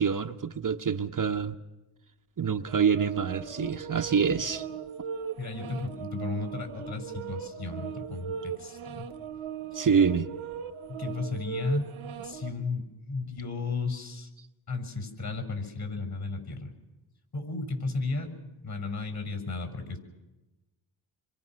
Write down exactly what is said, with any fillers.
Un poquito chill, nunca, nunca viene mal, sí, así es. Mira, yo te, propongo- te pongo otra, otra situación, otro contexto. Sí, ¿Qué pasaría si un dios ancestral apareciera de la nada en la Tierra? Oh, uh, ¿qué pasaría? Bueno, no, ahí no harías nada porque